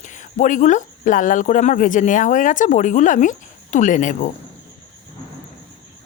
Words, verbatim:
বড়িগুলো লাল লাল করে আমার ভেজে নেওয়া হয়ে গেছে, বড়িগুলো আমি তুলে নেব।